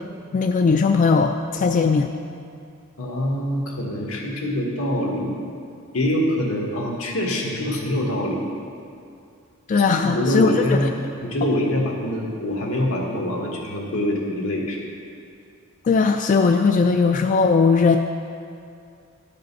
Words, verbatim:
那个女生朋友再见面。啊，可能是这个道理，也有可能啊，确实这个很有道理。对啊，我觉所以我就觉得我应该，我觉得我应该把它们，我还没有把它们完完全全的归为同一类，是吗？对啊，所以我就会觉得有时候人